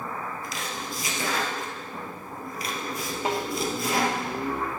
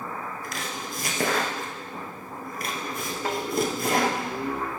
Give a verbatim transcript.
(no speech)